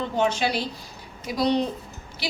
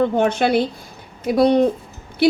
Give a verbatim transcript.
ভরসা নেই এবং